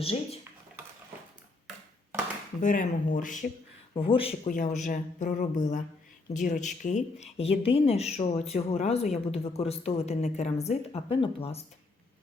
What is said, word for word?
лежить. Беремо горщик. В горщику я вже проробила дірочки. Єдине, що цього разу я буду використовувати не керамзит, а пенопласт.